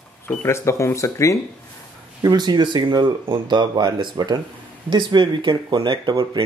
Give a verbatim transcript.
So press the home screen. You will see the signal on the wireless button. This way we can connect our printer